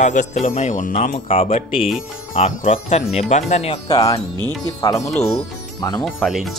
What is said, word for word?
భాగస్థులమై ఉన్నాము కాబట్టి ఆ క్రొత్త నిబంధన యొక్క నీతి ఫలములు మనము ఫలించాలి.